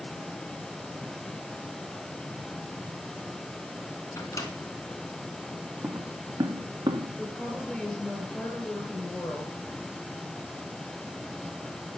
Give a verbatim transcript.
There probably is no harder working world